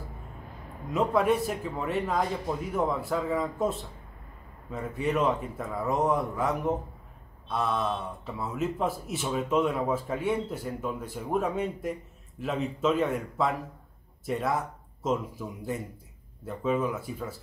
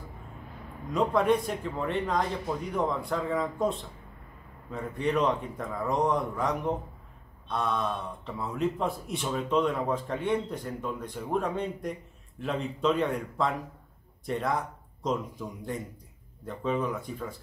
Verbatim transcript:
no parece que Morena haya podido avanzar gran cosa. Me refiero a Quintana Roo, a Durango, a Tamaulipas y sobre todo en Aguascalientes, en donde seguramente la victoria del P A N será contundente, de acuerdo a las cifras